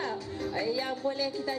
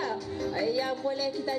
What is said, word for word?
Yang boleh kita